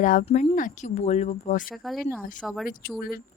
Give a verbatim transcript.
আর মানে না কি বলবো, বর্ষাকালে না সবারই চুলের